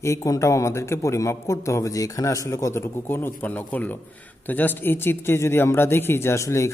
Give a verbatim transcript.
এই কোণটাও আমাদেরকে পরিমাপ করতে হবে যে এখানে আসলে কতটুকু কোণ উৎপন্ন করলো। তো জাস্ট এই চিত্রে যদি আমরা দেখি যে আসলে